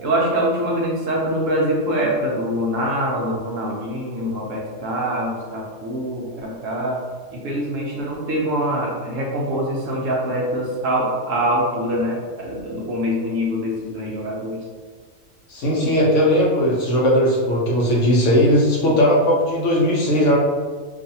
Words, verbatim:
Eu acho que a última grande safra no Brasil foi a época do Ronaldo, Ronaldinho, Roberto Carlos, Cafu, Kaká. Infelizmente ainda não teve uma recomposição de atletas ao- à altura, né? No mesmo nível desses dois jogadores. Sim, sim, até eu lembro, esses jogadores que você disse aí, eles disputaram a Copa de dois mil e seis, né?